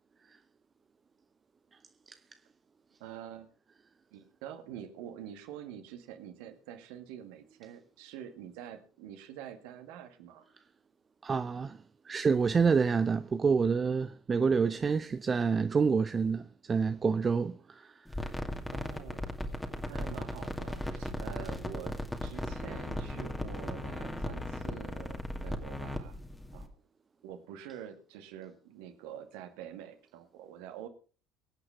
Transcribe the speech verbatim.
呃，你的你我你说你之前你在在申这个美签，是你在你是在加拿大是吗？啊，是我现在在加拿大，不过我的美国旅游签是在中国申的，在广州。就是那个在北美生活，我在欧